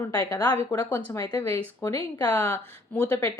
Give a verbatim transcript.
ఉంటాయి కదా, అవి కూడా కొంచెం అయితే వేసుకొని ఇంకా మూత పెట్టి